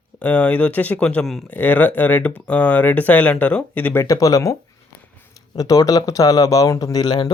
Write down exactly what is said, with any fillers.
ఇది వచ్చేసి కొంచెం ఎర్ర రెడ్ రెడ్ సాయిల్ అంటారు. ఇది బెట్ట పొలము. తోటలకు చాలా బాగుంటుంది ఈ ల్యాండ్.